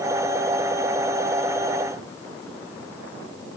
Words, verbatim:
(no speech)